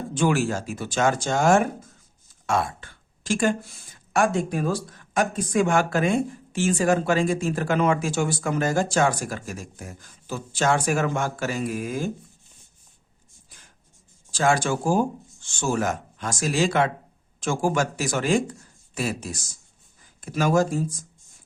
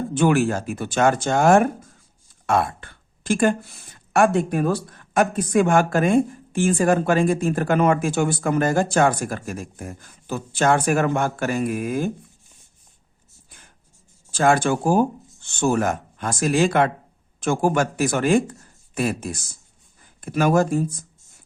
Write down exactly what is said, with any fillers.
जोड़ी जाती, तो चार चार आठ। ठीक है, अब देखते हैं दोस्त, अब किससे भाग करें, तीन से अगर हम करेंगे, तीन त्रिका नौ, आठ चौबीस कम रहेगा, चार से करके देखते हैं। तो चार से अगर हम भाग करेंगे, चार चौको सोलह, हासिल एक, आठ चौको बत्तीस और एक तैंतीस, कितना हुआ, तीन